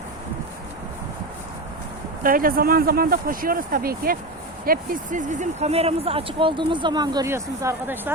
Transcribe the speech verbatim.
Böyle zaman zaman da koşuyoruz tabii ki. Hep biz, siz bizim kameramızı açık olduğumuz zaman görüyorsunuz arkadaşlar.